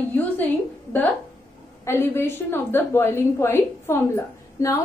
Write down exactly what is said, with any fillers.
using the elevation of the boiling point formula. Now